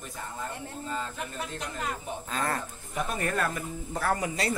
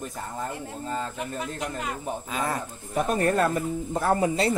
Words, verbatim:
buổi sáng là em, uống canh lửa đi, còn nếu uống bỏ à, là có nghĩa là mình mật ong mình lấy